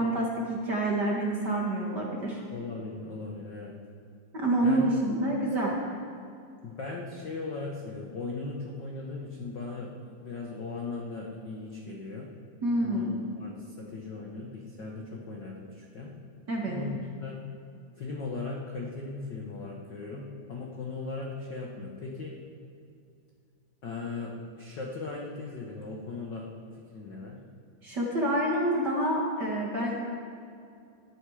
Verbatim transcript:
fantastik hikâyeler beni sarmıyor olabilir. Olabilir, olabilir, evet. Ama onun Ben dışında güzel. ben şey olarak seviyorum. Oyununu çok oynadığım için bana biraz o anlamda ilginç geliyor. Onun Hımm. vardı strateji oyunu. Bilgisayarda çok oynardım küçükken. Evet. Onun dışında film olarak kaliteli bir film olarak görüyorum. Ama konu olarak şey yapmıyor. Peki eee Shutter Island'ı izledin mi? O konuda fikrin neler? Shutter Island'ı daha, eee, ben